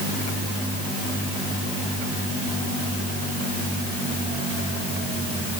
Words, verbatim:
(no speech)